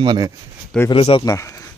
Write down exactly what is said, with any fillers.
মানে তো এইফালে চাওক না